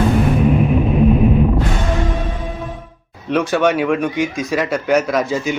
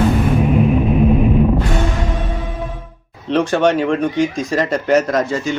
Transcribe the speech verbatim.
लोकसभा निवडणुकीत तिसऱ्या टप्प्यात राज्यातील